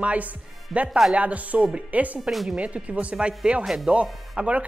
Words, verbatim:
mais detalhada sobre esse empreendimento e o que você vai ter ao redor. Agora eu